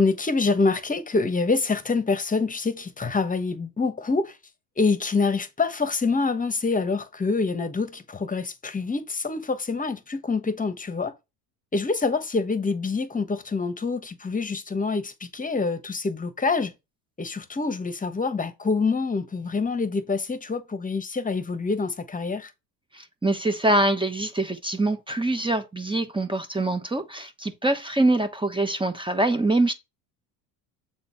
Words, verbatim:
En équipe, j'ai remarqué qu'il y avait certaines personnes, tu sais, qui travaillaient beaucoup et qui n'arrivent pas forcément à avancer, alors qu'il y en a d'autres qui progressent plus vite sans forcément être plus compétentes, tu vois. Et je voulais savoir s'il y avait des biais comportementaux qui pouvaient justement expliquer euh, tous ces blocages. Et surtout, je voulais savoir bah, comment on peut vraiment les dépasser, tu vois, pour réussir à évoluer dans sa carrière. Mais c'est ça, hein, il existe effectivement plusieurs biais comportementaux qui peuvent freiner la progression au travail, même